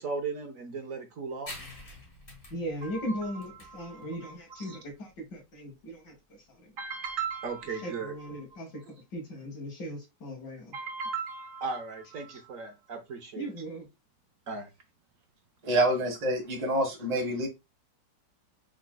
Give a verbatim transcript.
salt in them and then let it cool off? Yeah, you can boil them with the salt, or you don't have to, but the coffee cup thing, you don't have to put salt in them. Okay, Take good. Take around in a coffee cup a few times and the shells fall right off. All right, thank you for that. I appreciate You're it. Welcome. All right. Yeah, I was going to say, you can also maybe leave